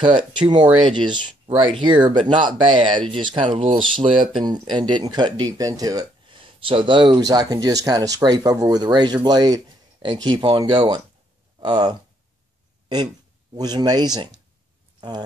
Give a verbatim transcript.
cut two more edges right here, but not bad. It just kind of a little slip and, and didn't cut deep into it. So those I can just kind of scrape over with a razor blade and keep on going. Uh, it was amazing.